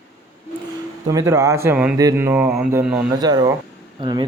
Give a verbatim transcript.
તો મિત્રો આ છે મંદિરનો અંદરનો નજારો. અને